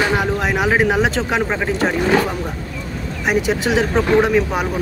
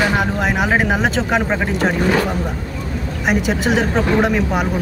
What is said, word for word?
ఆయన ఆల్రెడీ నల్ల చొక్కాను ప్రకటించాడు యూనిఫామ్గా. ఆయన చర్చలు జరిపినప్పుడు కూడా మేము పాల్గొన్నాం.